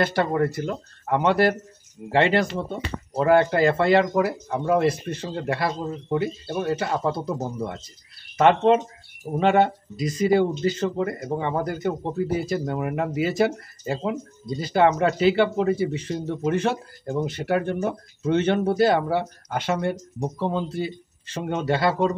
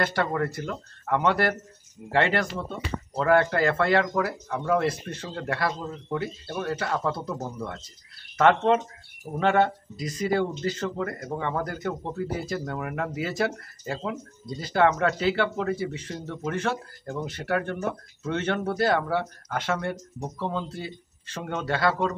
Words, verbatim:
চেষ্টা করেছিল আমাদের গাইডেন্স মতো ওরা একটা এফআইআর করে, আমরাও এসপির সঙ্গে দেখা করি এবং এটা আপাতত বন্ধ আছে। তারপর ওনারা ডিসিরে উদ্দেশ্য করে এবং আমাদেরকেও কপি দিয়েছেন, মেমোরেন্ডাম দিয়েছেন। এখন জিনিসটা আমরা টেক আপ করেছি বিশ্ব হিন্দু পরিষদ এবং সেটার জন্য প্রয়োজন বোধে আমরা আসামের মুখ্যমন্ত্রীর সঙ্গেও দেখা করব।